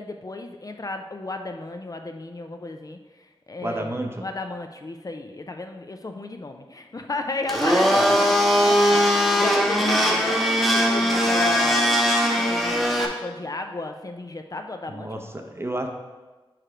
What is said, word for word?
depois entra o adamânio, o adamínio, alguma coisa assim. É, o adamantio? O adamantio, isso aí. Tá vendo? Eu sou ruim de nome. De água sendo injetado o adamantio. Nossa, eu acho.